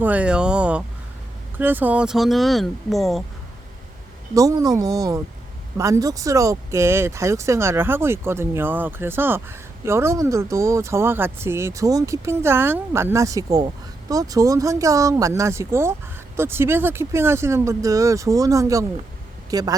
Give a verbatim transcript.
거예요. 그래서 저는 뭐 너무너무 만족스럽게 다육생활을 하고 있거든요. 그래서 여러분들도 저와 같이 좋은 키핑장 만나시고 또 좋은 환경 만나시고 또 집에서 키핑 하시는 분들 좋은 환경 이렇게